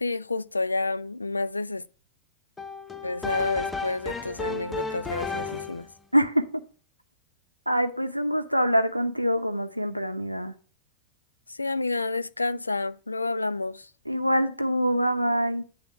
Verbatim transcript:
Sí, justo, ya más desestresado después de tus anécdotas graciosísimas. Ay, pues un gusto hablar contigo como siempre, amiga. Sí, amiga, descansa, luego hablamos. Igual tú, bye bye.